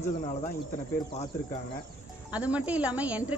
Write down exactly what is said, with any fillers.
அதனால தான் இத்தனை பேர் பார்த்துருக்காங்க. அது மட்டும் இல்லாமல் என்ட்ரி